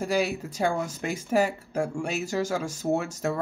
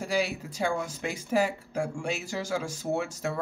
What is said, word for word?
Today, the Terran Space Tech, the lasers or the swords, the